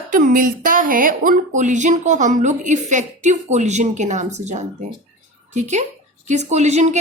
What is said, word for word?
मिलता है उन कोलिजन को हम लोग इफेक्टिव कोलिजन के नाम से जानते हैं। ठीक है, किस कोलिजन के